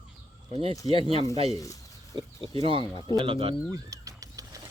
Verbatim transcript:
ตอนนี้เสียเหี้ยมได้พี่น้องว่ะแล้วก็